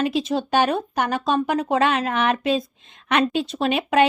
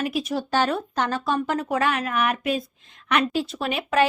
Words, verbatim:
చూస్తారు, తన కొంపను కూడా ఆర్పేసి అంటించుకునే ప్రయత్నం